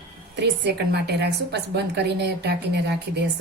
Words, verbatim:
ત્રીસ સેકન્ડ માટે રાખશું, પછી બંધ કરીને ઢાંકીને રાખી દેશું.